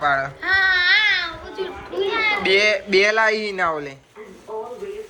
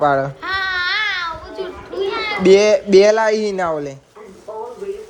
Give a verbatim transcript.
પાડ બે બે લાઈ ના ઓલે